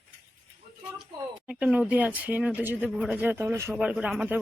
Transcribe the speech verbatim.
একটা নদী আছে, এই নদী যদি ভরে যায় তাহলে সবার করে আমাদের